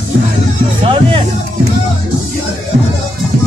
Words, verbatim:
Saniye.